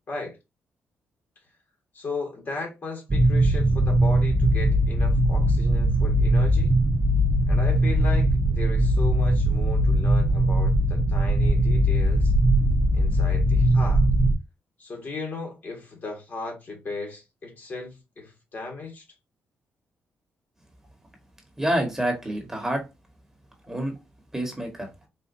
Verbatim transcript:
right? So that must be crucial for the body to get enough oxygen for energy. And I feel like there is so much more to learn about the tiny details inside the heart. So, do you know if the heart repairs itself if damaged? Yeah, exactly. The heart own pacemaker.